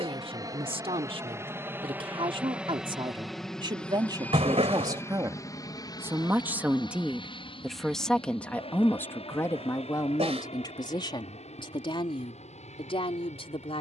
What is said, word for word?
speculation and astonishment that a casual outsider should venture to address her. So much so indeed that for a second I almost regretted my well-meant interposition. To the Danube, the Danube to the Black